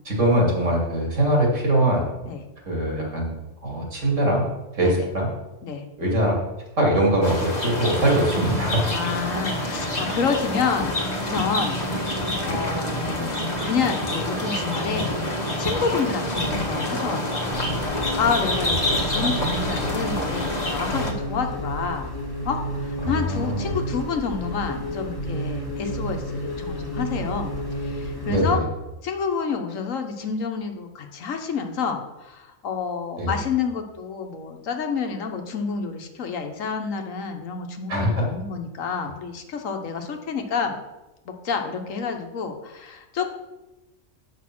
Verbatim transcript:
지금은 정말 그 생활에 필요한 네. 그 약간 어 침대랑 네네. 데스크랑 네. 의자랑 책상 이 정도만 그냥 쓰고 살고 있습니다. 아. 아 그러시면 우선 어 그냥 이제 오시는 주말에 친구분들한테 하셔서 "아 내가 이렇게 너무 고민이야. 와서 좀 도와줘라." 어? 한 두 친구 두 분 정도만 좀 이렇게 에스오에스 요청을 좀 하세요. 네네. 그래서 친구분이 오셔서 이제 짐 정리도 같이 하시면서 어 네. 맛있는 것도 뭐 짜장면이나 뭐 중국 요리 시켜 "야 이사하는 날은 이런 거 중국 요리 먹는 거니까 우리 시켜서 내가 쏠 테니까 먹자." 이렇게 해 가지고 쪽